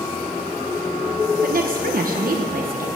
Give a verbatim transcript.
But next spring I shall need a place again.